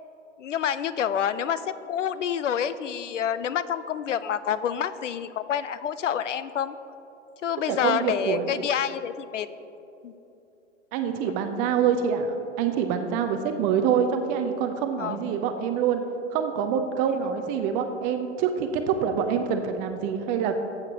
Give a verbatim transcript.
Nhưng mà như kiểu, ờ, nếu mà sếp cũ đi rồi ấy, thì, ờ, nếu mà trong công việc mà có vướng mắc gì thì có quay lại hỗ trợ bọn em không? Chứ Tất bây cả công giờ việc để của ca pê i như thế thì mệt. Anh ấy chỉ bàn giao thôi chị ạ. Anh chỉ bàn giao với sếp mới thôi, trong khi anh ấy còn không nói Ờ. gì với bọn em luôn. Không có một câu nói gì với bọn em trước khi kết thúc là bọn em cần phải làm gì hay là